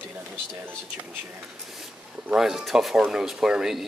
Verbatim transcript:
On his status at Chicken Shack. Ryan's a tough, hard-nosed player. I mean, he,